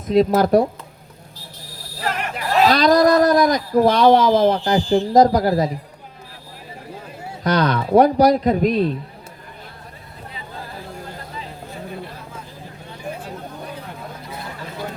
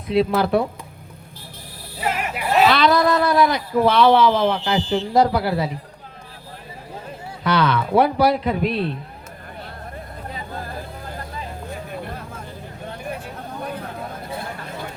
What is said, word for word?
Slip मारतो. अरे वा वा वा वा काय सुंदर पकड झाली. हा वन पॉइंट खरबी.